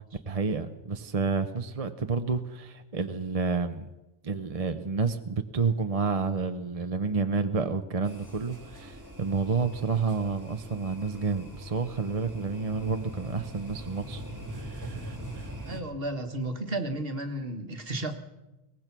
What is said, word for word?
دي حقيقة، بس آه، في نفس الوقت برضو ال ال الناس بتهجم على ال- لامين يامال بقى والكلام ده كله. الموضوع بصراحة مأثر مع الناس جامد، بس هو خلي بالك لامين يامال برضو كان من أحسن الناس في الماتش. ايوه والله العظيم، هو كده كان لامين يامال اكتشاف